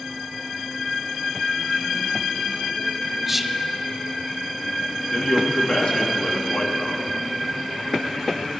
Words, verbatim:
Then he opened the basket and let his wife out.